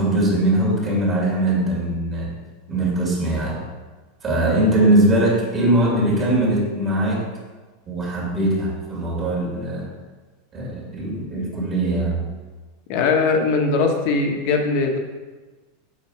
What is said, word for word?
جزء منها وتكمل عليها مادة من من القسم يعني. فأنت بالنسبة لك إيه المواد اللي كملت معاك وحبيتها في موضوع ال- ال- الكلية يعني؟ يعني أنا من دراستي قبل